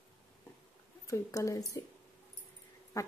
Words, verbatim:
full colour से